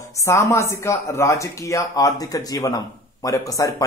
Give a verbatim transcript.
సామాజిక రాజకీయ ఆర్థిక జీవనం మరొకసారి